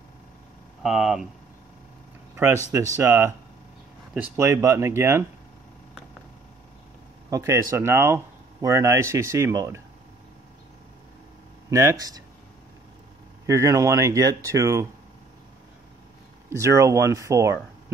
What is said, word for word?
um, press this uh, display button again. Okay, so now we're in I C C mode. Next, you're going to want to get to zero one four.